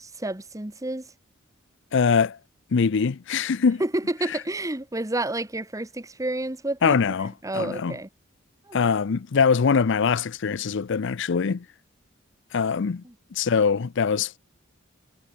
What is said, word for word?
substances? Uh, maybe. Was that like your first experience with Oh them? no. Oh Oh no. okay. Um, that was one of my last experiences with them actually. Um, so that was